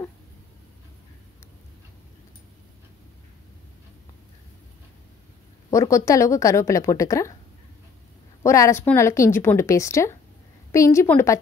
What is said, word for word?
ஒரு கொத்து அளவுக்கு கருவேப்பிலை போட்டுக்கிறேன். ஒரு அரை ஸ்பூன் அளவுக்கு இஞ்சி பூண்டு பேஸ்ட்டு. இப்போ இஞ்சி பூண்டு பச்சை